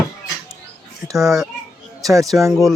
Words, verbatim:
এটা চারশো আঙ্গুল